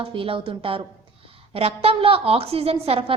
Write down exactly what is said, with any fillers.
Feel అవుతుంటారు. రక్తంలో oxygen సరఫరా